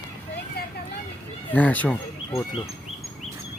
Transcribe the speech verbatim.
Nah, so, potlo.